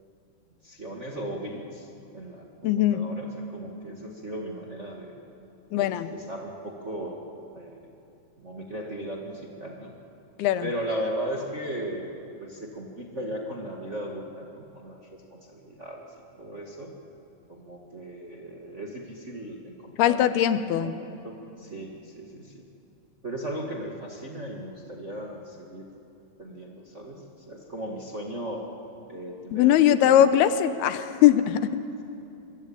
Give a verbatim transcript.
o beats en la Ujú. computadora, o sea, como que esa ha sido mi manera de, de Buena, expresar un poco eh, como mi creatividad musical, ¿no? claro. Pero la verdad es que pues, se complica ya con la vida adulta, ¿no? Con las responsabilidades y todo eso, como que es difícil encontrar Falta tiempo. el momento. Sí, sí, sí, sí. Pero es algo que me fascina y me gustaría seguir aprendiendo, ¿sabes? O sea, es como mi sueño eh, tener Bueno, yo te hago un... clase. Ah.